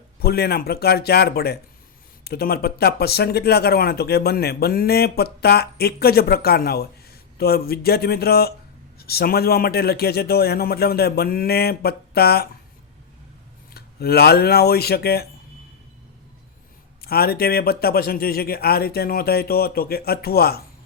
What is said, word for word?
ફૂલ લેના પ્રકાર ચાર પડે તો તમારે પત્તા પસંદ કેટલા કરવાના? તો કે બંને બંને પત્તા એક જ પ્રકારના હોય. તો વિદ્યાર્થી મિત્ર સમજવા માટે લખીએ છીએ તો એનો મતલબ થાય બંને પત્તા લાલના હોઈ શકે, આ રીતે બે પત્તા પસંદ થઈ શકે, આ રીતે ન થાય તો તો કે અથવા